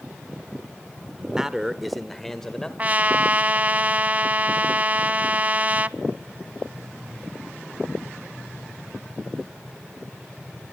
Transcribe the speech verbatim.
Matter is in the hands of another.